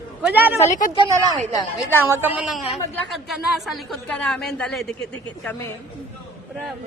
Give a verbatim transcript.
Sa likod ka na lang, wait lang. Wait lang, wag ka munang ha. Maglakad ka na, sa likod ka namin, dali, dikit-dikit kami.